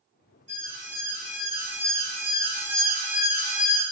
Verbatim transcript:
(no speech)